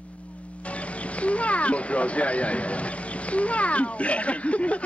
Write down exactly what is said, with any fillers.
No. Both girls, yeah, yeah, yeah. No.